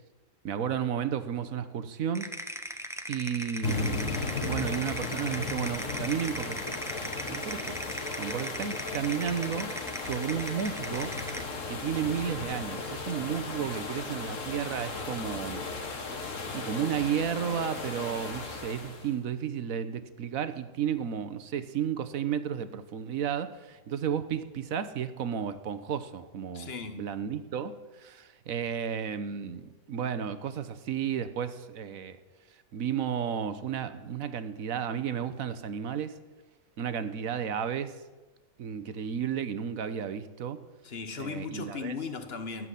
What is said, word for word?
Me acuerdo en un momento que fuimos a una excursión y bueno, y una persona me dice, bueno, caminen por porque están caminando sobre un musgo que tiene miles de años. Es un musgo que crece en la tierra, es como, como una hierba, pero no sé, es distinto, es difícil de, de explicar y tiene como, no sé, cinco o seis metros de profundidad. Entonces vos pis, pisás y es como esponjoso, como sí. blandito. Eh, bueno, cosas así. Después eh, vimos una, una cantidad, a mí que me gustan los animales, una cantidad de aves increíble que nunca había visto. Sí, yo vi eh, muchos pingüinos también.